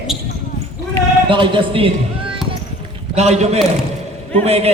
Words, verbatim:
na kay Justin, na kay Jomer, Pumeke.